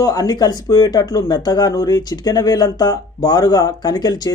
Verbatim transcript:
అన్ని కలిసిపోయేటట్లు మెత్తగా నూరి చిటికెన వేలంతా బారుగా కనికెలు